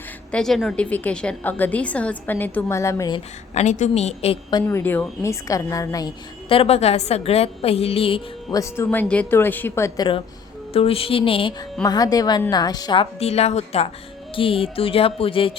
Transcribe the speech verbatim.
त्याचे नोटिफिकेशन अगदी सहजपणे तुम्हाला मिळेल आणि तुम्ही एक पण व्हिडिओ मिस करणार नाही। तर बघा, सगळ्यात पहिली वस्तू म्हणजे तुळशीपत्र। तुळशीने महादेवांना शाप दिला होता की तुझ्या पूजेच्या